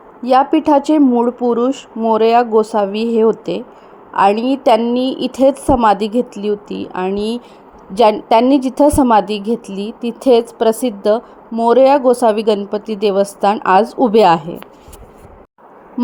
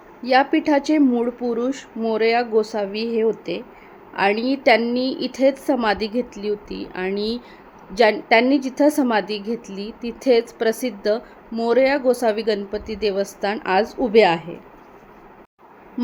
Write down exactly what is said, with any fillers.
या पीठाचे मूळ पुरुष मोरया गोसावी हे होते आणि त्यांनी इथेच समाधी घेतली होती आणि ज्या त्यांनी जिथं समाधी घेतली तिथेच प्रसिद्ध मोरया गोसावी गणपती देवस्थान आज उभे आहे।